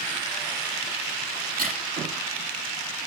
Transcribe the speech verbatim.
(no speech)